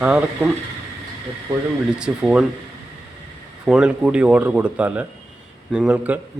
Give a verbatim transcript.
ആർക്കും എപ്പോഴും വിളിച്ച് ഫോൺ ഫോണിൽ കൂടി ഓർഡർ കൊടുത്താൽ നിങ്ങൾക്ക്